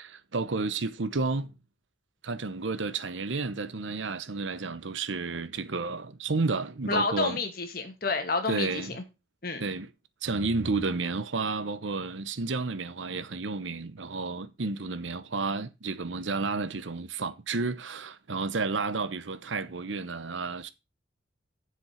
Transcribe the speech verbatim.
包括游戏服装，它整个的产业链在东南亚相对来讲都是这个通的，劳动密集型，对，劳动密集型，嗯，对，像印度的棉花，包括新疆的棉花也很有名，然后印度的棉花，这个孟加拉的这种纺织，然后再拉到比如说泰国、越南啊。